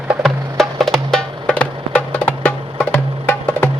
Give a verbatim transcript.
(no speech)